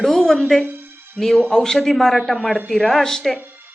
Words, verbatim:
ಎರಡೂ ಒಂದೇ. ನೀವು ಔಷಧಿ ಮಾರಾಟ ಮಾಡ್ತೀರಾ ಅಷ್ಟೇ.